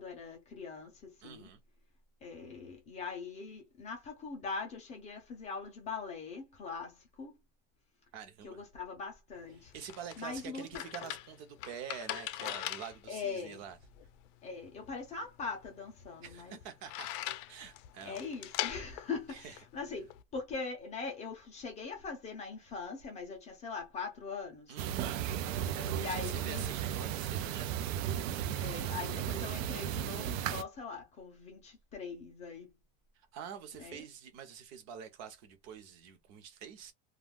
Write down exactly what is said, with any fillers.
eu era criança, assim. Uhum. É, e aí, na faculdade, eu cheguei a fazer aula de balé clássico. Caramba. Que eu gostava bastante. Esse balé clássico é aquele que fica nas pontas do pé, né? Que é o Lago do é, Cisne lá. É, eu parecia uma pata dançando, mas... é. é isso. Assim, porque, né, eu cheguei a fazer na infância, mas eu tinha, sei lá, quatro anos. Hum, e aí... É, aí depois eu entrei de novo, só, sei lá, com vinte e três, aí... Ah, você é. fez... Mas você fez balé clássico depois de com vinte e três?